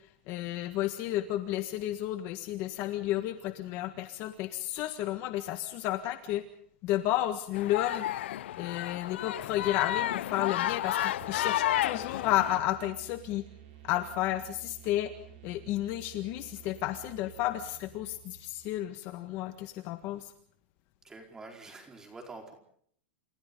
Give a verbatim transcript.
euh, va essayer de ne pas blesser les autres, va essayer de s'améliorer pour être une meilleure personne. Fait que ça, selon moi, ben, ça sous-entend que de base, l'homme euh, n'est pas programmé pour faire le bien parce qu'il cherche toujours à, à, à atteindre ça puis à le faire. T'sais, si c'était euh, inné chez lui, si c'était facile de le faire, ben, ce serait pas aussi difficile, selon moi. Qu'est-ce que t'en penses? Ok, moi, ouais, je, je vois ton point.